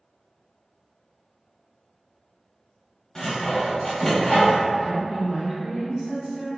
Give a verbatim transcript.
Help me mind create, you said, sir?